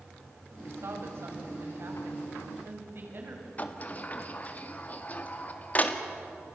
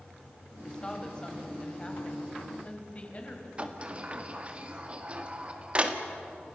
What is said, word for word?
Stop that something is happening. And the internet.